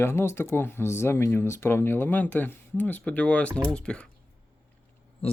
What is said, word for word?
Діагностику, заміню несправні елементи. Ну і сподіваюсь на успіх.